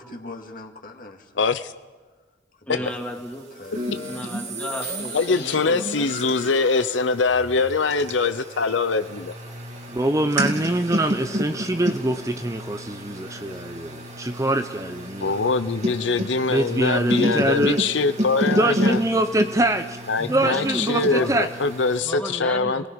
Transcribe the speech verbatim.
تی بازی نمیکنه نمیشه. اگه تونستی زوزه اسن رو در بیاری من یه جایزه طلا بهت میدم. بابا من نمیدونم اسن چی بهت گفته که میخواستی زوزه شه در بیاری؟ چی کارت کردی؟ بابا دیگه جدی من بیادبی چیه کاره؟ داشت بهت میگفته تک داشت بهت میگفته تک داری سه تا شهروند